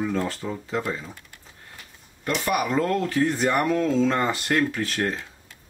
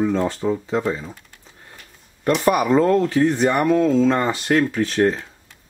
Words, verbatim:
sul nostro terreno. Per farlo utilizziamo una semplice